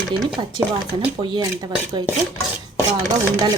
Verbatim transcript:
దీన్ని పచ్చి వాసన పోయేంత వరకు అయితే బాగా ఉండాలి